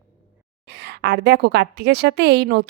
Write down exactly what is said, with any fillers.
আর দেখো কার্তিকের সাথে এই নতুন